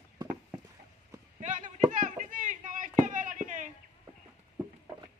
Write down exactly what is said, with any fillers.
ए आले उठी जा उठी जा ना वाजते वेळ आली ने